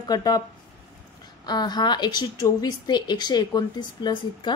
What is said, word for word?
cut off हा एकशे चोवीस ते एकशे एकोणतीस प्लस इतका